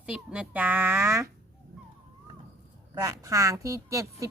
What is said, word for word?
สิบนะจ๊ะกระถางที่เจ็ดสิบ